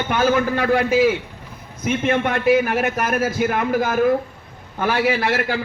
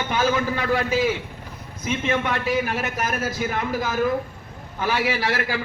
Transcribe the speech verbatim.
పాల్గొంటున్నటువంటి CPM party నగర కార్యదర్శి రాముడు గారు, అలాగే నగర